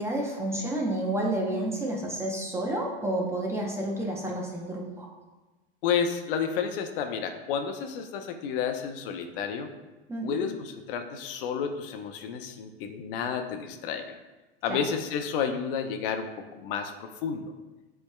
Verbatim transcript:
¿Actividades funcionan igual de bien si las haces solo o podría ser útil hacerlas en grupo? Pues la diferencia está, mira, cuando haces estas actividades en solitario, puedes Ujú, concentrarte solo en tus emociones sin que nada te distraiga. A claro. veces eso ayuda a llegar un poco más profundo.